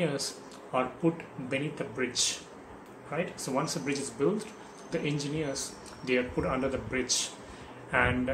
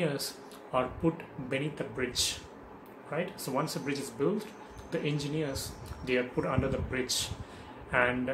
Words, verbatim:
engineers are put beneath the bridge, right? So once the bridge is built, the engineers, they are put under the bridge, and